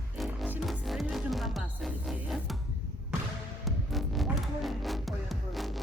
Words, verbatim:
Şimdi size yüzümden bahsedeceğim. Oy koyun, koyun, koyun.